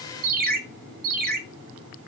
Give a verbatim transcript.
(no speech)